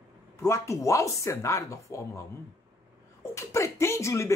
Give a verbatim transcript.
para o atual cenário da Fórmula um, o que pretende o Liberty